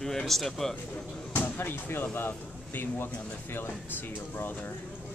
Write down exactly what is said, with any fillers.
You ready to step up? Uh, how do you feel about being walking on the field and see your brother